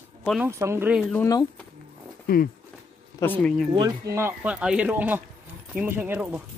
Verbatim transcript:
Kono sangre lunaw. Hmm. Tas may niyan. Wolf nga, ayro nga. Hindi mo siyang ero ba?